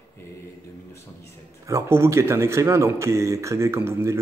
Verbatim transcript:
et de mille neuf cent dix-sept. Alors pour vous qui êtes un écrivain, donc qui écrivait, comme vous venez de le